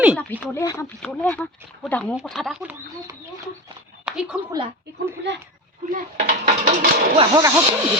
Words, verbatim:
ভিতৰলৈ আহা ভিতৰলৈ আহা বৰ ডাঙৰ কথা এটা সোধা এইখন খোলা এইখন খোলা খোলা আহক আহক